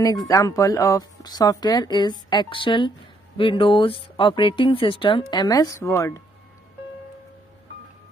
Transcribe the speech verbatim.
An example of software is Excel, Windows operating system, M S Word.